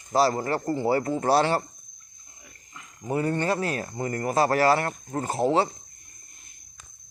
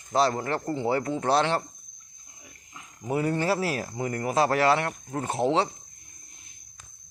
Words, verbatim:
ได้หมดนะครับกุ้งหอยปูปลานะครับมือหนึ่งนะครับนี่มือหนึ่งของท่าพญานะครับรุ่นเขาครับ